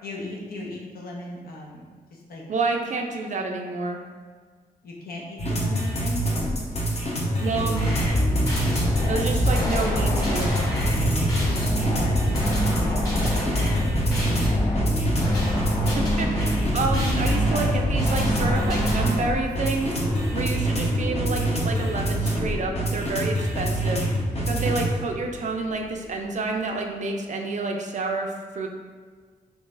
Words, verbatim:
Do you eat do you eat the lemon, um, just like Well, I can't do that anymore. You can't eat it No. There's just, like, no need to. Um, I used to, like, get these, like, syrup, like, cranberry things, where you should just be able to, like, eat, like, a lemon straight up. They're very expensive. Because they, like, coat your tongue in, like, this enzyme that, like, makes any, like, sour fruit